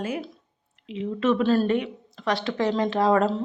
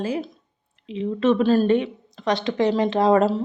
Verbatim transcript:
YouTube నుండి first payment రావడం